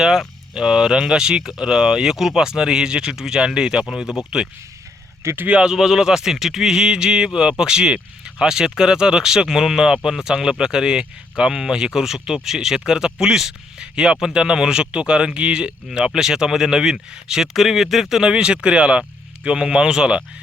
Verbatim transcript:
रंगाशी एकरूप असणारे हे जे टिटवीचे अंडे आहेत आपण इथं बघतोय, टिटवी आजूबाजूलाच असतील. टिटवी ही जी पक्षी आहे हा शेतकऱ्याचा रक्षक म्हणून आपण चांगल्या प्रकारे काम हे करू शकतो. शे शेतकऱ्याचा पोलीस हे आपण त्यांना म्हणू शकतो, कारण की आपल्या शेतामध्ये नवीन शेतकरी व्यतिरिक्त नवीन शेतकरी आला किंवा मग माणूस आला